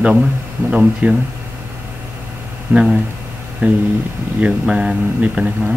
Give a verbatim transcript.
đom đom chiếng năng thì giờ bàn đi bên này